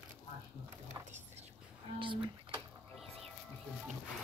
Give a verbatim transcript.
Um,